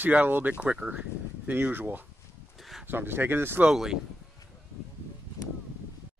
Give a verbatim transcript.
She got a little bit quicker than usual. So I'm just taking it slowly.